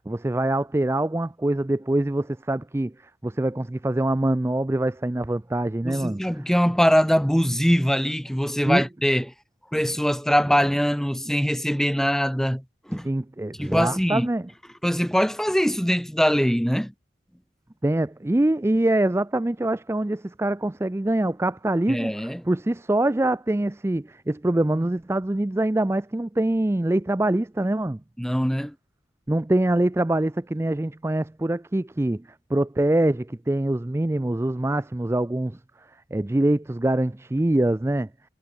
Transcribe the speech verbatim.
você vai alterar alguma coisa depois e você sabe que você vai conseguir fazer uma manobra e vai sair na vantagem, né, mano? Você sabe que é uma parada abusiva ali, que você vai ter pessoas trabalhando sem receber nada. Sim, tipo assim, você pode fazer isso dentro da lei, né? Tem, e, e é exatamente, eu acho que é onde esses caras conseguem ganhar. O capitalismo, é. por si só, já tem esse, esse problema. Nos Estados Unidos, ainda mais que não tem lei trabalhista, né, mano? Não, né? Não tem a lei trabalhista que nem a gente conhece por aqui, que protege, que tem os mínimos, os máximos, alguns é, direitos, garantias, né?